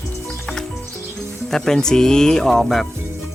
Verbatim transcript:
ถ้าเป็นสีออกแบบ